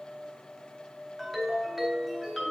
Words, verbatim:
(no speech)